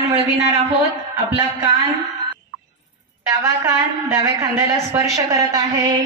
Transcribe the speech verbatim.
वळविणार आहोत। आपला कान, डावा कान डाव्या खांद्याला स्पर्श करत आहे।